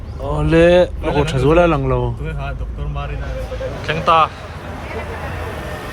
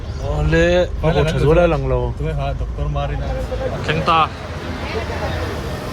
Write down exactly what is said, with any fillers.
Uli, magsula lang lang. Keng ta.